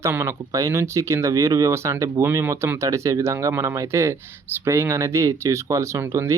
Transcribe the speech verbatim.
మొత్తం మనకు పైనుంచి కింద వేరు వ్యవస్థ అంటే భూమి మొత్తం తడిసే విధంగా మనం అయితే స్ప్రేయింగ్ అనేది చేసుకోవాల్సి ఉంటుంది.